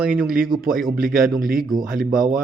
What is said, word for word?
ang inyong ligo po ay obligadong ligo, halimbawa